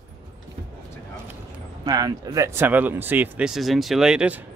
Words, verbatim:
And let's have a look and see if this is insulated.